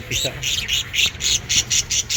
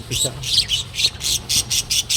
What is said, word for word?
Isa.